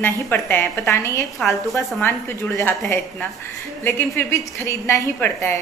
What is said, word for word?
नहीं पड़ता है। पता नहीं ये फालतू का सामान क्यों जुड़ जाता है इतना, लेकिन फिर भी खरीदना ही पड़ता है।